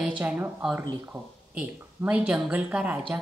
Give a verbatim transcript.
चैनो और लिखो। एक, मैं जंगल का राजा